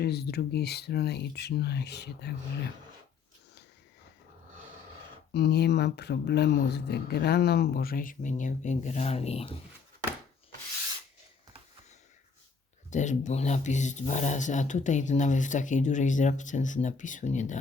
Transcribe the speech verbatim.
z drugiej strony i trzynaście, także nie ma problemu z wygraną, bo żeśmy nie wygrali. Też był napis dwa razy, a tutaj to nawet w takiej dużej zdrabce napisu nie da.